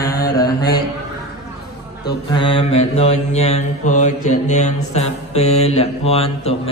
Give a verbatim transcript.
rhe tục hà mẹ lôi nhang khôi chợ niang sắp bê lạc hoan tục